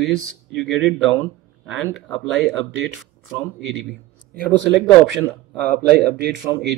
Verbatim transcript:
is you get it down and apply update from A D B. You have to select the option uh, apply update from A D B.